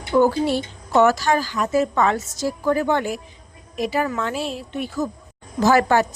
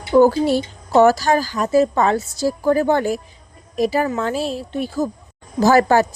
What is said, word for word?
অগ্নি কথার হাতের pulse check করে বলে, এটার মানে তুই খুব ভয় পাচ্ছিস।